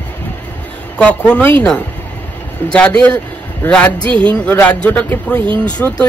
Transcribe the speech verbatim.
কখনোই না। যাদের রাজ্যে রাজ্যটাকে পুরো হিংস্র